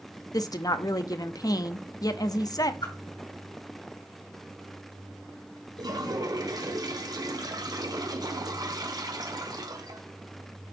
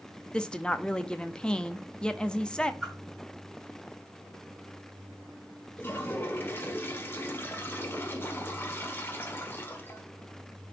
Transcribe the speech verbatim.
This did not really give him pain, yet as he said,